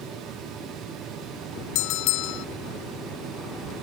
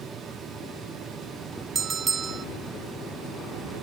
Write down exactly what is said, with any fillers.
(no speech)